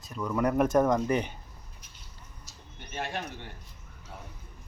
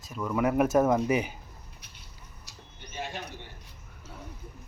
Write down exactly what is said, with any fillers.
சரி, ஒரு மணி நேரம் கழிச்சு அது வந்தே